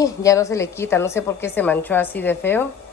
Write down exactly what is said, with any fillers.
Ya no se le quita, no sé por qué se manchó así de feo.